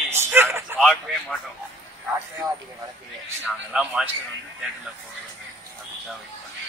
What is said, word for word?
பார்க்கவே மாட்டோம். நாங்கெல்லாம் மாஸ்டர் வந்து தேட்டரில் போடுறது அதுதான் வெயிட் பண்ணுறோம்.